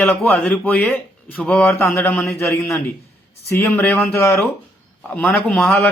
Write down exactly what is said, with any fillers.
లకు అదిరిపోయే శుభవార్త అందడం అనేది జరిగిందండి. సీఎం రేవంత్ గారు మనకు మహాలక్ష్మి